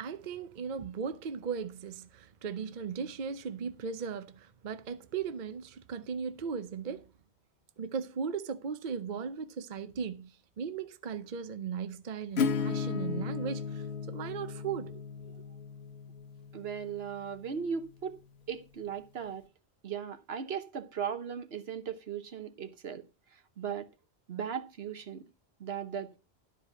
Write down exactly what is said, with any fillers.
I think you know both can coexist. Traditional dishes should be preserved, but experiments should continue too, isn't it? Because food is supposed to evolve with society. We mix cultures and lifestyle and fashion and language, so why not food? Well, uh, when you put it like that, yeah, I guess the problem isn't a fusion itself, but bad fusion. That the